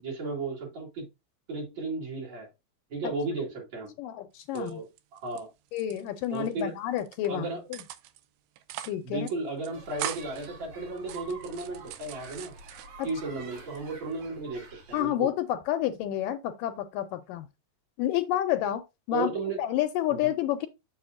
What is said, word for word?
जैसे मैं बोल सकता हूँ कि कृत्रिम झील है, ठीक है, वो भी अच्छा देख सकते हैं हम। अच्छा अच्छा। तो हाँ, ए, अच्छा तो उन्होंने फिर बना रखी है वहां अगर पे। ठीक है। बिल्कुल, अगर हम फ्राइडे की जा रहे हैं तो सैटरडे संडे दो दिन टूर्नामेंट होता है वहाँ पे ना, टी अच्छा टूर्नामेंट, तो हम वो टूर्नामेंट भी देख सकते हैं हाँ हाँ, वो बिल्कुल। तो पक्का देखेंगे यार, पक्का पक्का पक्का। एक बात बताओ, वहां और पे तुमने, पहले से होटल हम्म, की बुकिंग